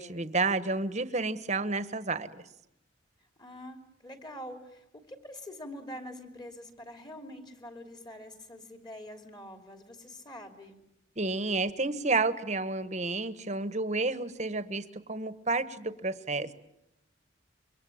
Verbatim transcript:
Atividade é um diferencial nessas áreas. Ah, legal. O que precisa mudar nas empresas para realmente valorizar essas ideias novas? Você sabe? Sim, é essencial criar um ambiente onde o erro seja visto como parte do processo.